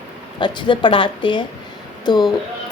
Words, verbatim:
अच्छे से पढ़ाते हैं। तो